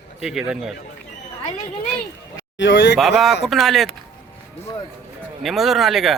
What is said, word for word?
ठीक आहे, धन्यवाद. बाबा कुठून आलेत? नेमजवरून आले का?